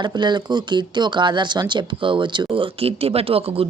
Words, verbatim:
ఆడపిల్లలకు కీర్తి ఒక ఆదర్శం అని చెప్పుకోవచ్చు. కీర్తి బట్టి ఒక గుడ్